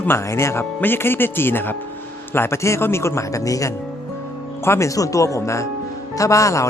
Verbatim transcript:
กฎหมายเนี่ยครับไม่ใช่แค่ที่ประเทศจีนนะครับหลายประเทศก็มีกฎหมายแบบนี้กันความเห็นส่วนตัวผมนะถ้าบ้านเรา